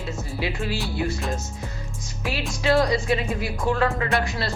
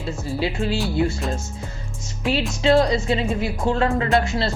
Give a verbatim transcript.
is literally useless. Speedster is going to give you cooldown reduction as